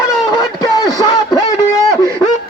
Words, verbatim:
সাথে নিয়ে